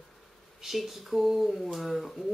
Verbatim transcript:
chez Kiko ou, euh, ou